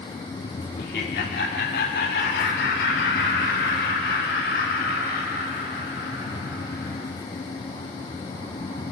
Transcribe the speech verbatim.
(no speech)